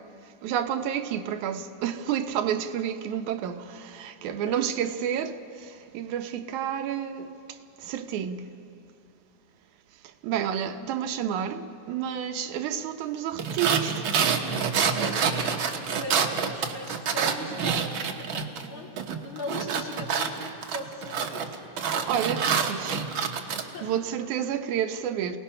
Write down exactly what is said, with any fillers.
Eu já apontei aqui, por acaso, literalmente escrevi aqui num papel, que é para não me esquecer e para ficar certinho. Bem, olha, estão-me a chamar, mas a ver se voltamos a repetir isto. Olha, vou de certeza querer saber.